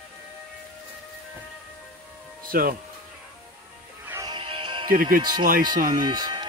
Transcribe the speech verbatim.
So get a good slice on these.